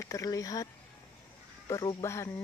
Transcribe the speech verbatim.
terlihat perubahan